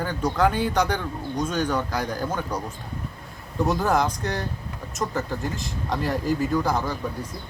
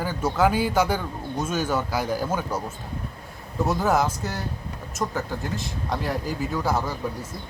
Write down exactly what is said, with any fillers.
এখানে দোকানই তাদের গুজুয়ে যাওয়ার কায়দা, এমন একটা অবস্থা। তো বন্ধুরা, আজকে ছোট্ট একটা জিনিস, আমি এই ভিডিওটা আরও একবার দিছি,